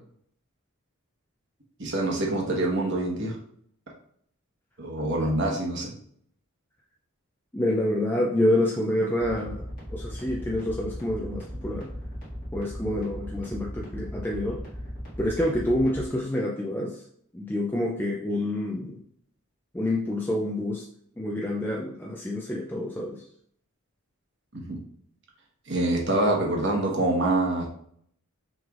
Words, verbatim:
Quizás no sé cómo estaría el mundo hoy en día, o, o los nazis, no sé. Mira, la verdad, yo de la Segunda Guerra, o sea, sí, tienes razón, es como de lo más popular, o es como de lo que más impacto que ha tenido, pero es que aunque tuvo muchas cosas negativas, dio como que un, un impulso, un boost muy grande a, a la ciencia y a todo, ¿sabes? Ujú. Eh, estaba recordando como más